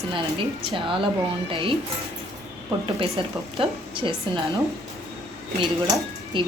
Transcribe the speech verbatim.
చేస్తున్నానండి. చాలా బాగుంటాయి. పొట్టు పెసరపప్పుతో చేస్తున్నాను. మీరు కూడా ఈ